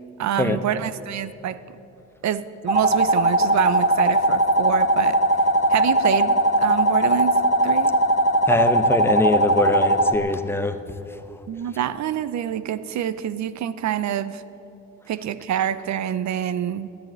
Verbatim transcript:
Um, Okay. Borderlands three is like is the most recent one, which is why I'm excited for four. But have you played um, Borderlands three? I haven't played any of the Borderlands series, no. Well, that one is really good too, because you can kind of pick your character and then